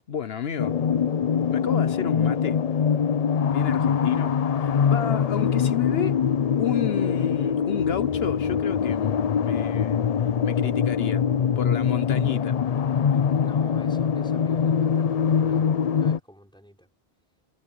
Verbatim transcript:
Bueno, amigo, me acabo de hacer un mate bien argentino. Va, aunque si me ve un, un gaucho, yo creo que me, me criticaría por la montañita. No, eso, eso no, no es con montañita.